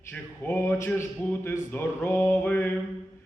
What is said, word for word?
Чи хочеш бути здоровим?